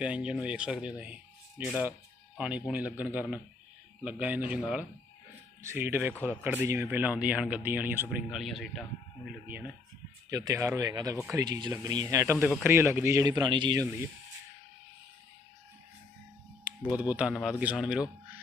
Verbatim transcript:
ਪਿਆ ਇੰਜਨ ਵੇਖ ਸਕਦੇ हो तुसीं, ਜਿਹੜਾ पानी पूनी लगन करन लगा इनू जंगाल। सीट वेखो लक्कड़ दी जिवें पहलां आउंदियां हन गद्दी वालियां स्प्रिंग वालियां सीटां वो भी लगियां ने। जो त्यार होएगा तो वक्खरी चीज़ लगनी है, आइटम तो वक्खरी लगदी जिहड़ी पुरानी चीज़ हुंदी है। बहुत बहुत धन्नवाद किसान वीरो।